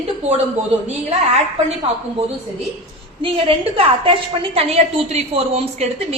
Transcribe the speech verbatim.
போடும் போதும் நீங்களா ஆட் பண்ணி பார்க்கும் போதும் சரி, நீங்க ரெண்டுக்கு அட்டாச் பண்ணி தனியா டூ த்ரீ ஃபோர் ஓம்ஸ்க்கு எடுத்து